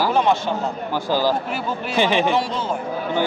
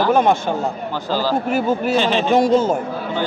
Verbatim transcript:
মাশাআল্লাহ মাশাআল্লাহ পুকুরি পুকুরি জঙ্গল নয়